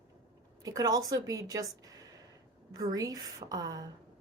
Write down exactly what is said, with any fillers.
It could also be just grief, uh,